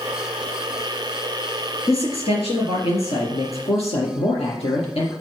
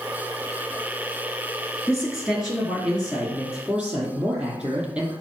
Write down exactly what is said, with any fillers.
This extension of our insight makes foresight more accurate and